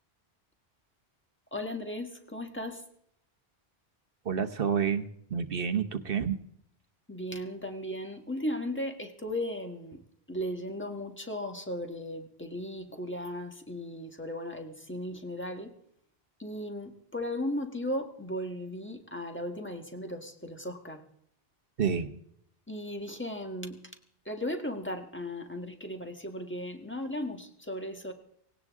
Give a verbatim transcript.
Hola Andrés, ¿cómo estás? Hola Zoe, muy bien, ¿y tú qué? Bien, también. Últimamente estuve mm, leyendo mucho sobre películas y sobre, bueno, el cine en general. Y mm, por algún motivo volví a la última edición de los, de los Oscar. Sí, Y dije, mm, le voy a preguntar a Andrés qué le pareció porque no hablamos sobre eso.